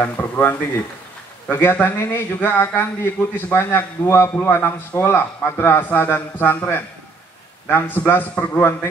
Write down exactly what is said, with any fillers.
dan perguruan tinggi. Kegiatan ini juga akan diikuti sebanyak dua puluh enam sekolah, madrasah dan pesantren dan sebelas perguruan tinggi.